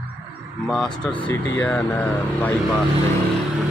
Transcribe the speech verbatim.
master city ਹੈ ਨਾ bypass ਤੇ